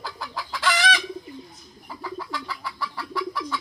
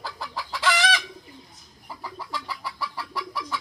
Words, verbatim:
(no speech)